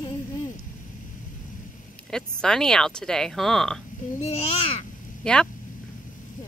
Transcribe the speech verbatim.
It's sunny out today, huh? Yeah. Yep.